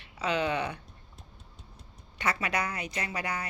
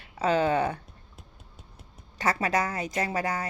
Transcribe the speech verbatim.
เอ่อทักมาได้แจ้งมาได้